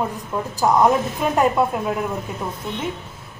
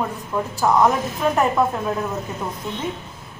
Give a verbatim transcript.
Models కాబట్టి చాలా different type of embroidery work అయితే వస్తుంది.